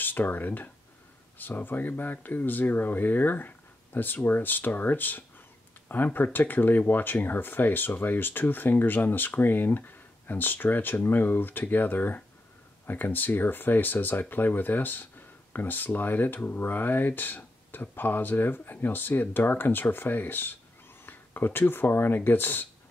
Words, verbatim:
started. So if I get back to zero here, that's where it starts. I'm particularly watching her face, so if I use two fingers on the screen and stretch and move together, I can see her face as I play with this. I'm going to slide it right to positive, and you'll see it darkens her face. Go too far and it gets